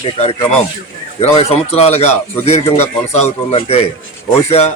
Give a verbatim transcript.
కార్యక్రమం ఇరవై సంవత్సరాలుగా సుదీర్ఘంగా కొనసాగుతుందంటే బహుశా